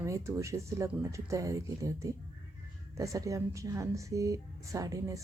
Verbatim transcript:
आम्ही तुळशीचं लग्नाची तयारी केली होती. त्यासाठी आम्ही छानशी साडी नेस